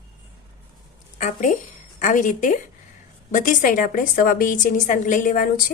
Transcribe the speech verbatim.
આપણે આવી રીતે બધી સાઈડ આપણે સવા બે ઇંચે નિશાન લઈ લેવાનું છે।